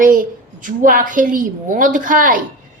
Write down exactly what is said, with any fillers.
জুয়া খেলি, মদ খাই,